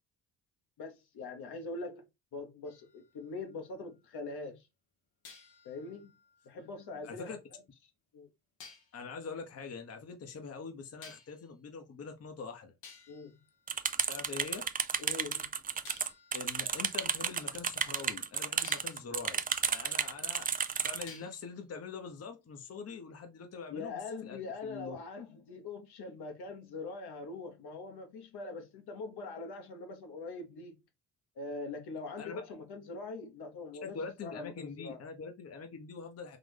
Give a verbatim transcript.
بس يعني عايز اقول لك ب- بص كميه بساطه ما تتخيلهاش. فاهمني؟ بحب افصل على على الدنيا فكره، خالص. انا عايز اقول لك حاجه، انت على فكره انت شبه قوي، بس انا اختلافي بينك وبينك نقطه واحده. مم. تعرف ايه هي؟ ايه. ان انت بتحب المكان الصحراوي، انا بحب المكان الزراعي. يعني انا انا بعمل نفس اللي انت بتعمله ده بالظبط من صغري ولحد دلوقتي بعمله، يا بس في قلبي، الأد... في انا لو ال... عندي اوبشن مكان زراعي هروح. ما هو ما فيش فرق، بس انت مجبر على ده عشان ده مثلا قريب ليك. آه لكن لو عندي انا بقى اوبشن مكان زراعي، لا طبعا ما انا اقدرش اتولدت في استغنى عن المكان الاماكن دي، الزراعي. انا اتولدت في الاماكن دي وهفضل